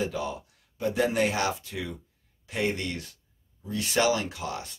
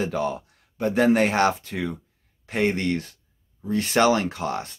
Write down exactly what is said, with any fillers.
the doll, but then they have to pay these reselling costs.